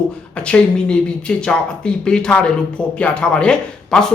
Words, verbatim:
အချိန်မီနေပြီဖြစ်ကြောင်းအတိပေးထားတယ်လို့ဖော်ပြထားပါတယ်